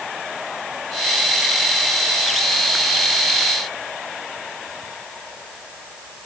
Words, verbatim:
(no speech)